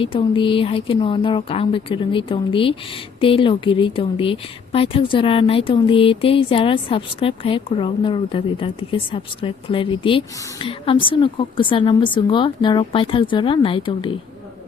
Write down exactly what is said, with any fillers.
tong di hai ke no norok ang be kereng tong di te logiri tong di pai thak jara nai tong di te jara subscribe khai kurok norok dak dak ke subscribe khlai di amsung no kok kusar nam sungo norok pai thak jara nai tong di